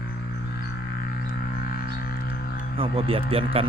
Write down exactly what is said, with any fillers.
เอาบ่เบียดเบียนกัน